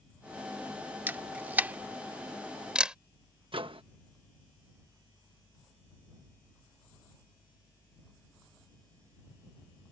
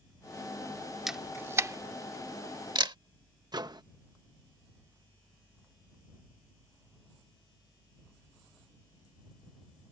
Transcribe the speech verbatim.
(no speech)